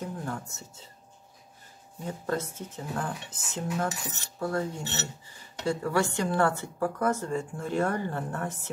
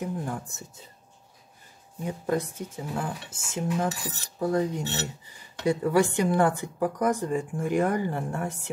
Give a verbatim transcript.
семнадцать. Нет, простите, на семнадцать с половиной. восемнадцать показывает, но реально на семнадцать.